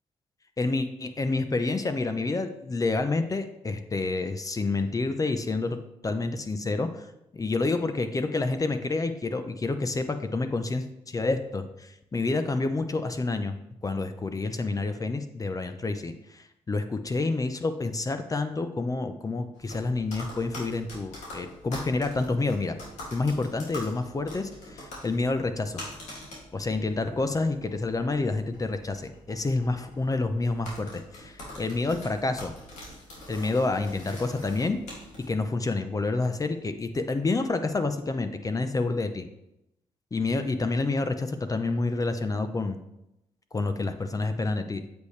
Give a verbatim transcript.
En mi, en mi experiencia, mira, mi vida legalmente, este, sin mentirte y siendo totalmente sincero, y yo lo digo porque quiero que la gente me crea y quiero, y quiero que sepa que tome conciencia de esto. Mi vida cambió mucho hace un año, cuando descubrí el seminario Fénix de Brian Tracy. Lo escuché y me hizo pensar tanto cómo, cómo quizás la niñez puede influir en tu, eh, cómo genera tantos miedos. Mira, lo más importante, lo más fuerte es el miedo al rechazo. O sea, intentar cosas y que te salgan mal y la gente te rechace. Ese es el más, uno de los miedos más fuertes. El miedo al fracaso. El miedo a intentar cosas también y que no funcione. Volverlas a hacer y que... Y te, el miedo a fracasar básicamente, que nadie se burle de ti. Y, miedo, y también el miedo al rechazo está también muy relacionado con, con lo que las personas esperan de ti.